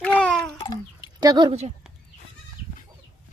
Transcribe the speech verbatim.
जा घर को जा।